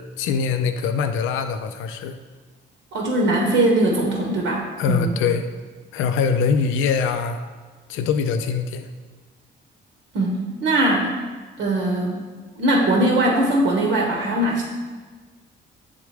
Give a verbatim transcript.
纪念那个曼德拉的，好像是。哦，就是南非的那个总统，对吧？呃，嗯对，然后还有人与夜啊，其实都比较经典。嗯，那呃，那国内外不分国内外吧，还有哪些？